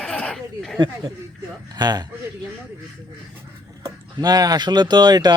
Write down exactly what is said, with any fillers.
হ্যাঁ না আসলে তো এটা